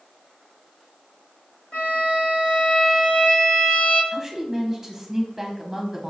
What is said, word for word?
How should he manage to sneak back among them